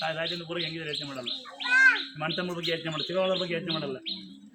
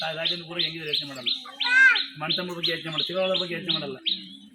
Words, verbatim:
ರಾಜ್ಯದ ಪೂರ ಹೆಂಗಿದ್ರೆ ಯೋಚನೆ ಮಾಡಲ್ಲ, ಮನೆ ತಮ್ಮ ಬಗ್ಗೆ ಯೋಚನೆ ಮಾಡಲ್ಲ, ತಿರುವಾಳರ ಬಗ್ಗೆ ಯೋಚನೆ ಮಾಡಲ್ಲ.